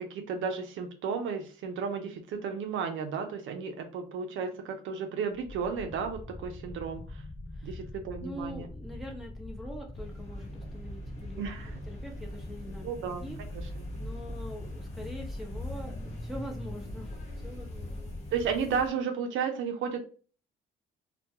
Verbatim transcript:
Какие-то даже симптомы синдрома дефицита внимания, да, то есть они, э, по получается, как-то уже приобретенный, да, вот такой синдром дефицита Ну, внимания. наверно, это невролог только может установить или психотерапевт, я точно не знаю, Ну кто из да, них, конечно. но, скорее всего, всё возможно, всё возможно. То есть они даже уже, получается, они ходят